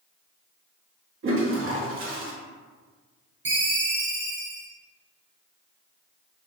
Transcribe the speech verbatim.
(no speech)